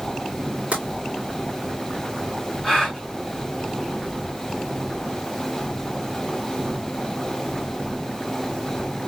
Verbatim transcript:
(no speech)